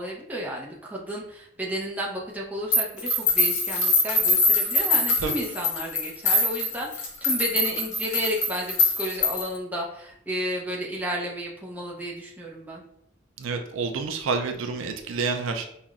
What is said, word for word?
olabiliyor yani. Bir kadın bedeninden bakacak olursak bile çok değişkenlikler gösterebiliyor. Yani tüm insanlarda geçerli. O yüzden tüm bedeni inceleyerek bence psikoloji alanında e, böyle ilerleme yapılmalı diye düşünüyorum ben. Evet, olduğumuz hal ve durumu etkileyen her